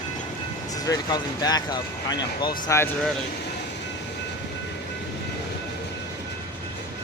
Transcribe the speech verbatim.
This is really causing backup on both sides of the road.